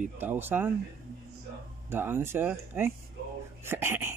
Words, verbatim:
thousand. The answer, eh?